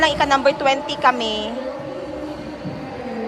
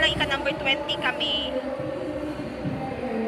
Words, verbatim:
Ika number twenty kami.